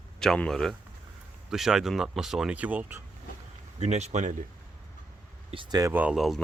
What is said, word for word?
camları, dış aydınlatması on iki volt, güneş paneli isteğe bağlı alınan